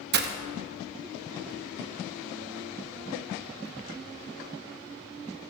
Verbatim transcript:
(no speech)